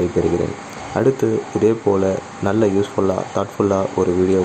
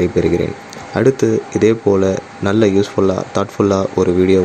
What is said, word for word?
பெறுகிறேன். அடுத்து இதே போல் நல்ல யூஸ்ஃபுல்லாக தாட்ஃபுல்லாக ஒரு வீடியோ